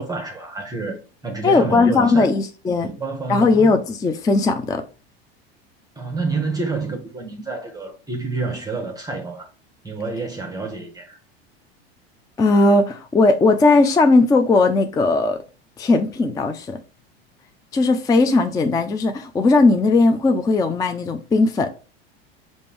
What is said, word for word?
饭是吧？还是他直接他有他们业务下官方的一些，官方的？然后也有自己分享的。啊？那您能介绍几个，比如说您在这个 A P P 上学到的菜肴吗？因为我也想了解一点。呃，我我在上面做过那个甜品，倒是就是非常简单，就是我不知道你那边会不会有卖那种冰粉。